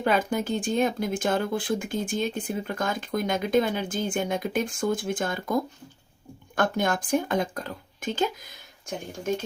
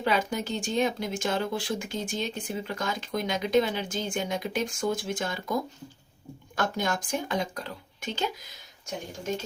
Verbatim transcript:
प्रार्थना कीजिए, अपने विचारों को शुद्ध कीजिए, किसी भी प्रकार की कोई नेगेटिव एनर्जीज या नेगेटिव सोच विचार को अपने आप से अलग करो। ठीक है, चलिए तो देखिए